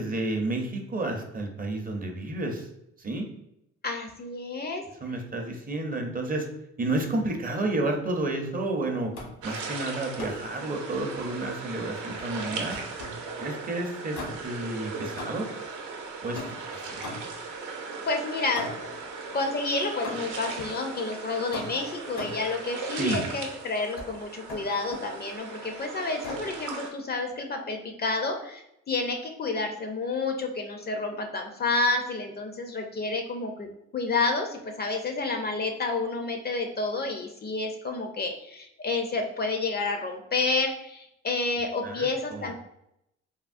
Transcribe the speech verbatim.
Desde México hasta el país donde vives, ¿sí? Así es. Eso me estás diciendo. Entonces, ¿y no es complicado llevar todo eso? Bueno, más que nada viajarlo todo por una celebración familiar. ¿Crees que es, este, pesado? ¿O es fácil? Pues mira, conseguirlo pues muy fácil, ¿no? Que les traigo de México y ya lo que sí es Sí. que traerlos con mucho cuidado también, ¿no? Porque pues a veces, por ejemplo, tú sabes que el papel picado tiene que cuidarse mucho, que no se rompa tan fácil, entonces requiere como que cuidados y pues a veces en la maleta uno mete de todo y sí es como que, eh, se puede llegar a romper, eh, o piezas tam Exacto.